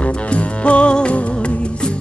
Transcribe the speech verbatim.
pois